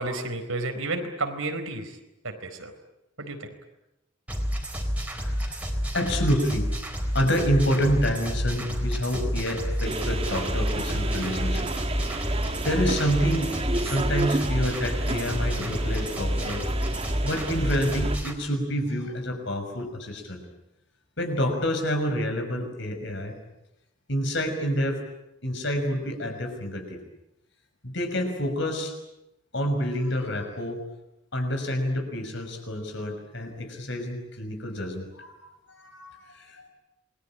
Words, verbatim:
policymakers, and even communities that they serve. What do you think? Absolutely. Other important dimension is how A I affects the doctor-patient relationship. There is something sometimes fear that A I might replace doctor, but in reality, it should be viewed as a powerful assistant. When doctors have a reliable A I, insight in their insight would be at their fingertip. They can focus on building the rapport, understanding the patient's concern, and exercising clinical judgment.